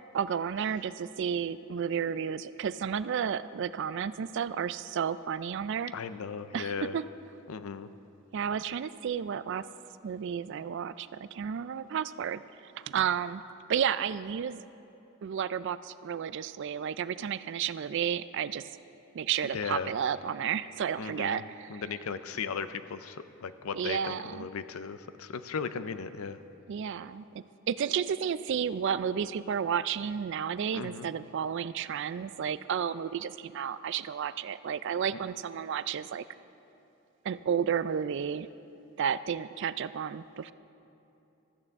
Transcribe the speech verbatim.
I'll go on there just to see movie reviews because some of the the comments and stuff are so funny on there. I know, yeah. Mm-hmm. Yeah, I was trying to see what last movies I watched, but I can't remember my password. Um, but yeah, I use Letterboxd religiously. Like every time I finish a movie, I just make sure to yeah. pop it up on there so I don't mm-hmm. forget. And then you can like see other people's like what they yeah. think of the movie too. So it's it's really convenient, yeah. Yeah, it's it's interesting to see what movies people are watching nowadays mm-hmm. instead of following trends. Like, oh, a movie just came out, I should go watch it. Like, I like when someone watches like an older movie that didn't catch up on before.